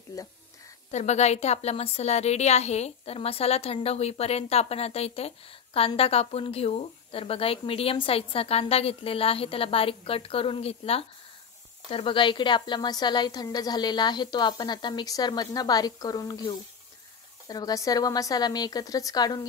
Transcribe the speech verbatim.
तर बघा इथे आपला मसाला रेडी आहे। तर मसाला थंड होईपर्यंत आपण आता इथे कांदा कापून घेऊ। तर बघा एक मीडियम साईजचा कांदा घेतलेला आहे, त्याला बारीक कट करून घेतला। तर बघा इकडे आपला मसालाही थंड झालेला आहे, तो आपण आता मिक्सरमधनं बारीक करून घेऊ। तर बघा सर्व मसाला मी एकत्रच काढून